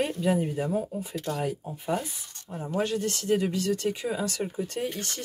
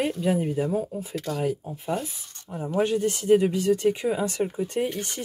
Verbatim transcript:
Et bien évidemment, on fait pareil en face. Voilà, moi j'ai décidé de biseauter que un seul côté. Ici,